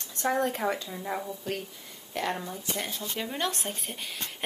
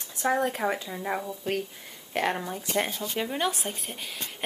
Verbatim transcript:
So I like how it turned out. Hopefully Adam likes it, and hopefully everyone else likes it.